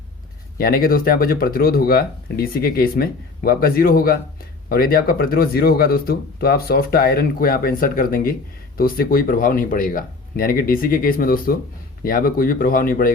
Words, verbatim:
यानी कि दोस्तों यहाँ पर जो प्रतिरोध होगा डीसी के केस में वो आपका जीरो होगा। और यदि आपका प्रतिरोध जीरो होगा दोस्तों तो आप सॉफ्ट आयरन को यहाँ पे इंसर्ट कर देंगे तो उससे कोई प्रभाव नहीं पड़ेगा। यानी कि डीसी के केस में दोस्तों यहाँ पे कोई भी प्रभाव नहीं पड़ेगा।